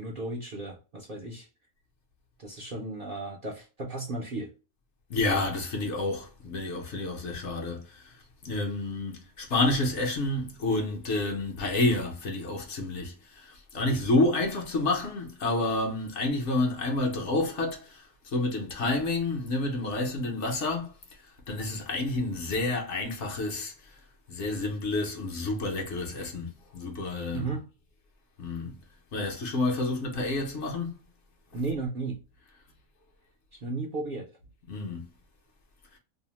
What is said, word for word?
nur Deutsch oder was weiß ich. Das ist schon, äh, da verpasst man viel. Ja, das finde ich auch, finde ich auch, finde ich auch sehr schade. Ähm, spanisches Essen und ähm, Paella finde ich auch ziemlich, gar nicht so einfach zu machen, aber ähm, eigentlich, wenn man einmal drauf hat, so mit dem Timing, ne, mit dem Reis und dem Wasser, dann ist es eigentlich ein sehr einfaches, sehr simples und super leckeres Essen. Super. Mhm. Äh, hast du schon mal versucht, eine Paella zu machen? Nee, noch nie. Ich noch nie probiert. Mhm.